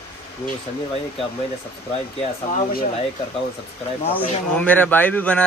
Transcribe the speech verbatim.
वो समीर भाई ने क्या मैंने सब्सक्राइब किया, सब वीडियो लाइक करता हूँ, सब्सक्राइब करता हूँ। वो मेरा भाई भी बना